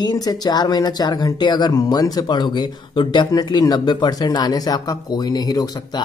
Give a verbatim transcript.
तीन से चार महीना चार घंटे अगर मन से पढ़ोगे तो डेफिनेटली नब्बे परसेंट आने से आपका कोई नहीं रोक सकता।